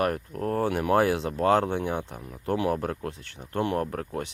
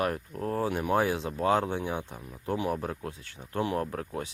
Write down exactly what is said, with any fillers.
О, немає забарвлення там, на тому абрикосі чи на тому абрикосі.